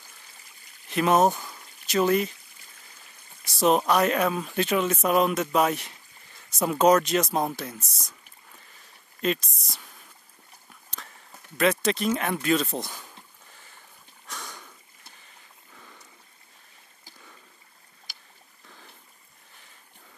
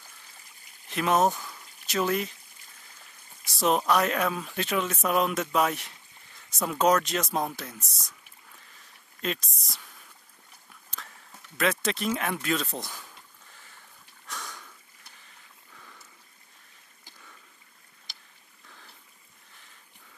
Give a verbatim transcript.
Himal, Chuli. So I am literally surrounded by some gorgeous mountains. It's breathtaking and beautiful.